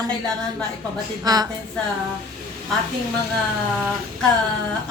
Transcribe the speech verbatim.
Kailangan maipabatid natin ah. sa ating mga ka